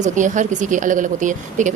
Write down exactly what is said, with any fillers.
होती हैं, हर किसी की अलग अलग होती हैं, ठीक है।